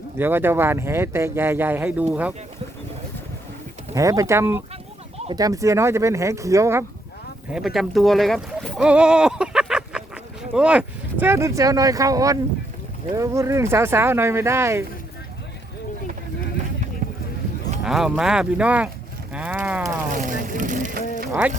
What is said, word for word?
เดี๋ยวก็จะหวานแหแตกใหญ่ๆให้ดูครับแหประจำประจำเสียน้อยจะเป็นแหเขียวครับแหประจำตัวเลยครับโอ้โหโอ้ยเซลนิดเซลหน่อยเข้าอ่อนเออพูดเรื่องสาวๆหน่อยไม่ได้เอามาพี่น้องอ้าว